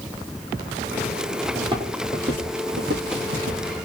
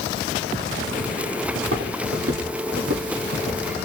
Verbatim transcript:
(no speech)